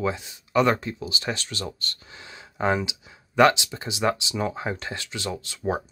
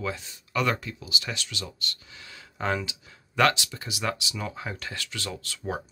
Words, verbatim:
with other people's test results. And that's because that's not how test results work.